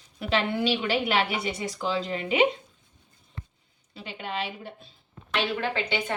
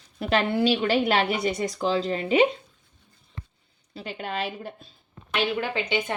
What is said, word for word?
ఇంకా అన్నీ కూడా ఇలాగే చేసేసుకోవాలి చూడండి. ఇంకా ఇక్కడ ఆయిల్ కూడా ఆయిల్ కూడా పెట్టేసాను.